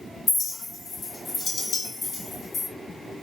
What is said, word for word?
(no speech)